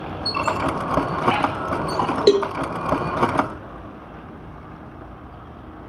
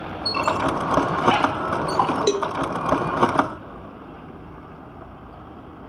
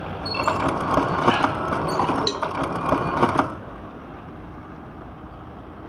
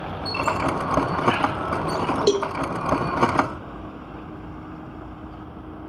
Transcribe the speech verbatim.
(no speech)